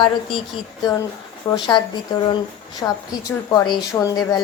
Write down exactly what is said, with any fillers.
আরতি কীর্তন প্রসাদ বিতরণ সব কিছুর পরে সন্ধেবেলা